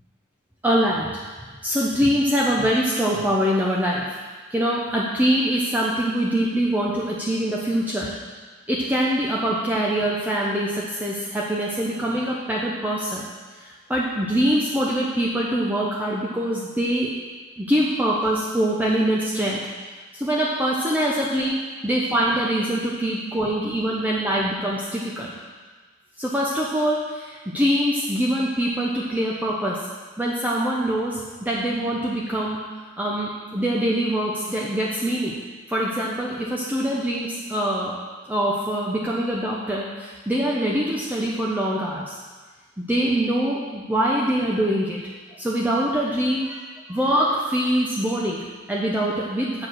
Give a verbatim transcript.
Alright. So dreams have a very strong power in our life. You know, a dream is something we deeply want to achieve in the future. It can be about career, family, success, happiness, and becoming a better person. But dreams motivate people to work hard because they give purpose, hope, and inner strength. So when a person has a dream, they find a reason to keep going even when life becomes difficult. So, first of all, dreams given people to clear purpose. When someone knows that they want to become um, their daily works that gets meaning. For example, if a student dreams uh, of uh, becoming a doctor, they are ready to study for long hours. They know why they are doing it. So, without a dream, work feels boring, and without with